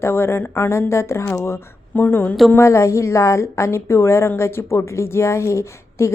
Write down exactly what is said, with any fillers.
वातावरण आनंदात राहावं म्हणून तुम्हाला ही लाल आणि पिवळ्या रंगाची पोटली जी आहे ती